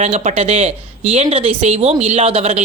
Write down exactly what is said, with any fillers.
வழங்கப்பட்டது. இயன்றதை செய்வோம், இல்லாதவர்கள்